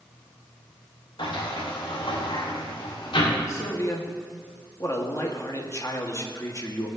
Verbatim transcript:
Sylvia, what a light-hearted, childish creature you